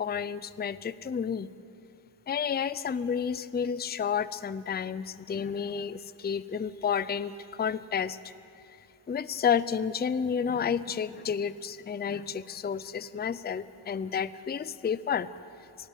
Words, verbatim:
points matter to me. And A I summaries feel short sometimes. They may skip important context. With search engine, you know, I check dates and I check sources myself, and that feels safer.